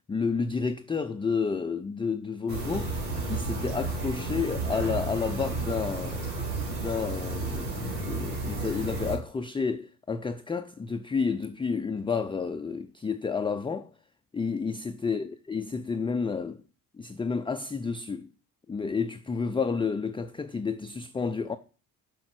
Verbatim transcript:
Le le directeur de de de Volvo, il s'était accroché à la à la barre d'un d'un de il s'est il avait accroché un quatre-quatre depuis depuis une barre, heu, qui était à l'avant et il s'était il s'était même, heu, il s'était même assis dessus. Mais et tu pouvais voir le le quatre-quatre, il était suspendu en